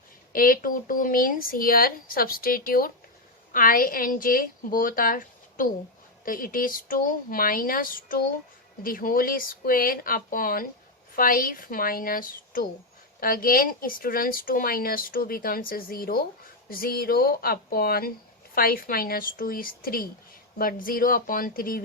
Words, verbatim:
A two two means here substitute I and j, both are two. So it is two minus two the whole square upon five minus two. So again students, two minus two becomes zero. zero upon five minus two is three. But zero upon three